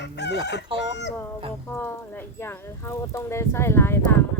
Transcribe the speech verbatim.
มันบ่อยากเพิ่นพอบ่บ่พอและอีกอย่างเขาก็ต้องได้ใช้หลายทาง